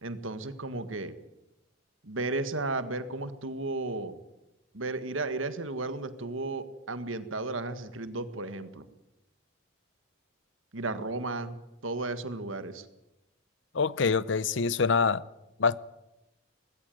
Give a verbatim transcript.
Entonces, como que ver esa, ver cómo estuvo, ver, ir a, ir a ese lugar donde estuvo ambientado el Assassin's Creed dos, por ejemplo. Ir a Roma, todos esos lugares. Ok, ok, sí, suena bastante.